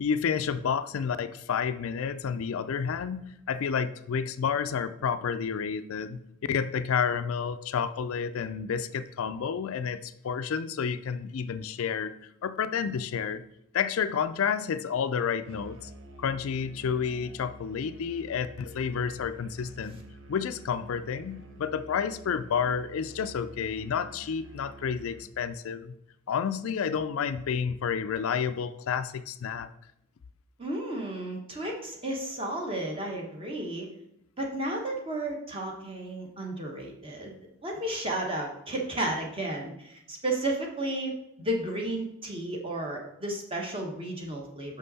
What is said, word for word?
You finish a box in like five minutes. On the other hand, I feel like Twix bars are properly rated. You get the caramel, chocolate, and biscuit combo, and it's portioned so you can even share or pretend to share. Texture contrast hits all the right notes. Crunchy, chewy, chocolatey, and flavors are consistent, which is comforting. But the price per bar is just okay. Not cheap, not crazy expensive. Honestly, I don't mind paying for a reliable classic snack. Mmm, Twix is solid, I agree. But now that we're talking underrated, let me shout out Kit Kat again. Specifically, the green tea or the special regional flavor.